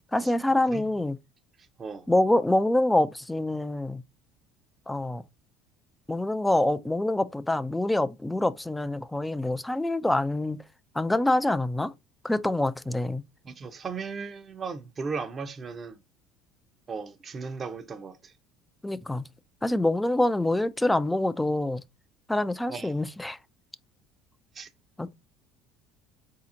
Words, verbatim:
사실 그, 사람이 어, 먹, 먹는 거 없이는, 어, 먹는 거, 어, 먹는 것보다 물이 없, 물 없으면 거의 뭐 삼 일도 안, 안 간다 하지 않았나? 그랬던 것 같은데. 맞아. 삼 일만 물을 안 마시면은, 어, 죽는다고 했던 것 같아. 그니까. 사실 먹는 거는 뭐 일주일 안 먹어도 사람이 살 수 어, 있는데.